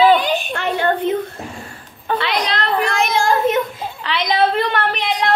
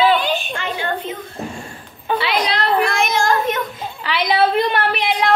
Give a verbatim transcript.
I love you. I love you. I love you. I love you, mommy. I love you.